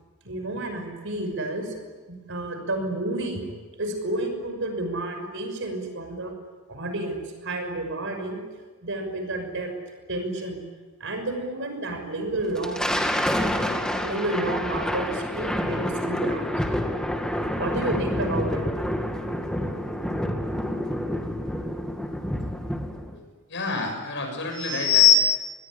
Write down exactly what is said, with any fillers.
You know, and I feel this uh, the movie is going to the demand patience from the audience, while rewarding them with the depth, tension, and the moment that linger long in the long after the screen is clear. What do you think about it? Yeah, you're absolutely right.